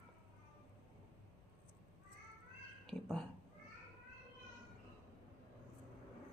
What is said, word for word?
Diba?